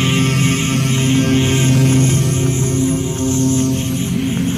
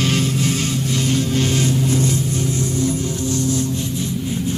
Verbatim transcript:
(no speech)